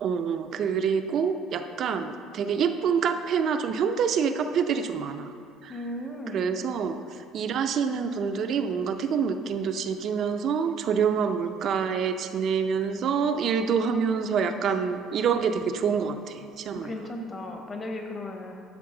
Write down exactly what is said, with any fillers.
어 그리고 약간 되게 예쁜 카페나 좀 현대식의 카페들이 좀 많아. 음. 그래서 일하시는 분들이 뭔가 태국 느낌도 즐기면서 저렴한 물가에 지내면서 일도 하면서 약간 이러기 되게 좋은 것 같아, 치앙마이가. 괜찮다. 만약에 그러면은